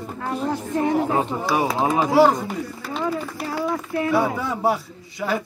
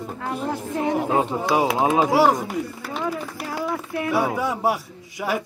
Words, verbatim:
Allah seni de korusun. Sağ ol, Allah seni korusun. Allah seni. Tamam bak şahit.